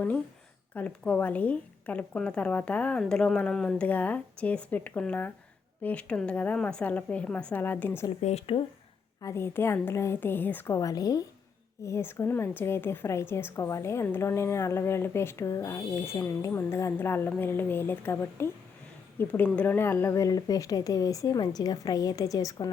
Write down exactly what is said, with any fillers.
కలుపుకోవాలి. కలుపుకున్న తర్వాత అందులో మనం ముందుగా చేసి పెట్టుకున్న పేస్ట్ ఉంది కదా, మసాలా పే మసాలా దినుసుల పేస్టు, అది అయితే అందులో అయితే వేసేసుకోవాలి. వేసుకొని మంచిగా అయితే ఫ్రై చేసుకోవాలి. అందులో నేను అల్లం వెల్లుల్లి పేస్టు వేసానండి. ముందుగా అందులో అల్లం వెల్లుల్లి వేయలేదు కాబట్టి ఇప్పుడు ఇందులోనే అల్లం వెల్లుల్లి పేస్ట్ అయితే వేసి మంచిగా ఫ్రై అయితే చేసుకున్నాను.